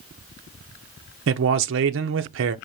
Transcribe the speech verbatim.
It was laden with pear.